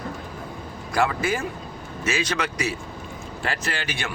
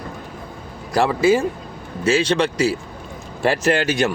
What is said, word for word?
కాబట్టి దేశభక్తి, ప్యాట్రియాటిజం